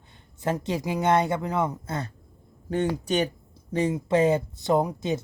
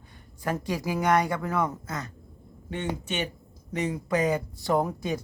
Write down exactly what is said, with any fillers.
สังเกตง่ายๆครับพี่น้องอ่ะหนึ่งเจ็ดหนึ่งแปดสองเจ็ด